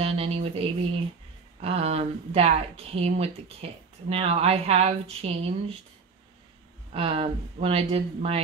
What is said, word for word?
done any with A B um, that came with the kit. Now, I have changed, um, when I did my